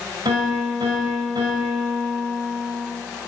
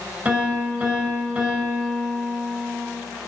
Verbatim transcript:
(no speech)